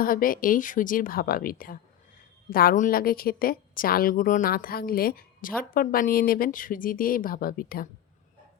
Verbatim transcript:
হবে এই সুজির ভাপা পিঠা। দারুণ লাগে খেতে। চাল গুঁড়ো না থাকলে ঝটপট বানিয়ে নেবেন সুজি দিয়েই ভাপা পিঠা।